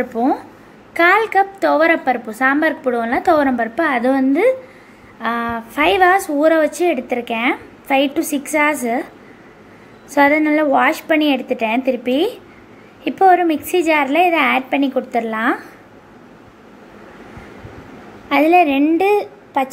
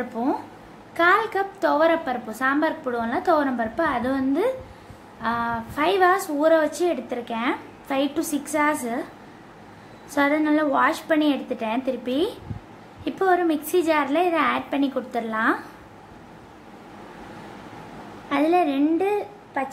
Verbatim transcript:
பருப்பும் கால் கப் துவரப்பருப்பு சாம்பாருக்கு போடுவோம்ல துவரம் பருப்பு அது வந்து ஃபைவ் ஹவர்ஸ் ஊற வச்சு எடுத்திருக்கேன் five to six hours so அதை நல்லா வாஷ் பண்ணி எடுத்துட்டேன் திருப்பி இப்போ ஒரு மிக்ஸி ஜாரில் இதை ஆட் பண்ணி கொடுத்துடலாம் அதில் ரெண்டு